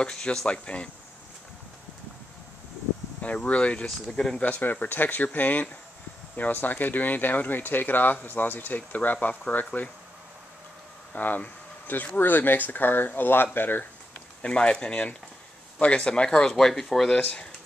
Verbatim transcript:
Looks just like paint. And it really just is a good investment. It protects your paint. You know, it's not going to do any damage when you take it off, as long as you take the wrap off correctly. Um, just really makes the car a lot better, in my opinion. Like I said, my car was white before this.